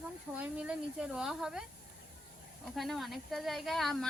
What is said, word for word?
এখন সবাই মিলে নিচে রোয়া হবে, ওখানে অনেকটা জায়গায়